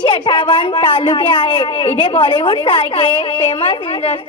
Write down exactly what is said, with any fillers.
अठ्ठावन्न तालुके आहे. इथे बॉलिवूड सारखे फेमस इंडस्ट्री